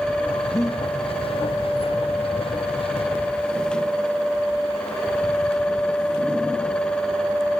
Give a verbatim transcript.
(no speech)